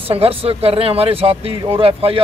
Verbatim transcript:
संघर्ष कर रहे हैं हमारे साथी और एफ आई आर